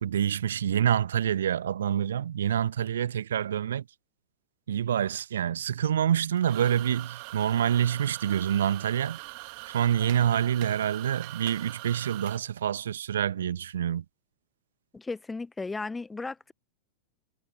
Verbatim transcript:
Bu değişmiş Yeni Antalya diye adlandıracağım. Yeni Antalya'ya tekrar dönmek iyi bari. Yani sıkılmamıştım da böyle bir normalleşmişti gözümde Antalya. Şu an yeni haliyle herhalde bir üç beş yıl daha sefa söz sürer diye düşünüyorum. Kesinlikle. Yani bıraktığım